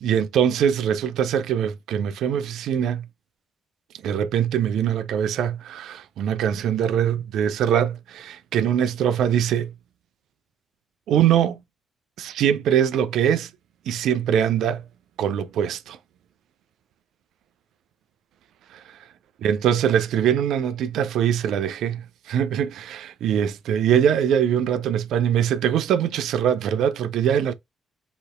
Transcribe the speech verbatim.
Y entonces resulta ser que me, que me fui a mi oficina, de repente me vino a la cabeza una canción de, Re- de Serrat que en una estrofa dice, uno siempre es lo que es y siempre anda con lo opuesto. Y entonces la escribí en una notita, fui y se la dejé. Y este, y ella, ella vivió un rato en España y me dice, ¿te gusta mucho Serrat, verdad? Porque ya en la,